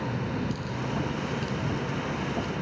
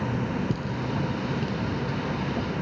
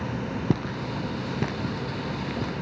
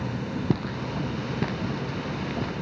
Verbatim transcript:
(no speech)